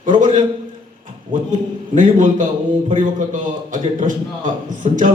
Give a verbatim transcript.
બરોબર છે. વધુ નહીં બોલતા હું ફરી વખત આજે ટ્રસ્ટના સંચાલક